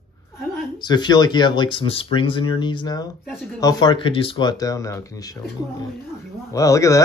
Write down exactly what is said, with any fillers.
I'm, I'm, so you feel like you have like some springs in your knees now? That's a good How one. Far could you squat down now? Can you show me? All the way down if you want. Wow, look at that.